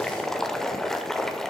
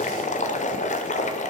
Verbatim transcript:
(no speech)